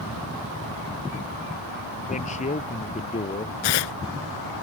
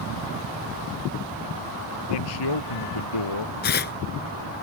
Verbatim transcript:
When she opened the door